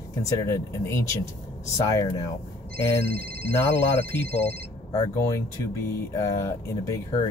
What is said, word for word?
considered a, an ancient sire now. And not a lot of people are going to be uh, in a big hurry